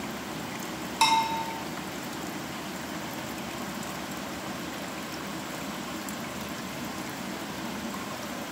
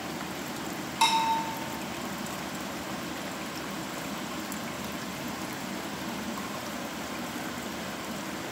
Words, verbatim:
(no speech)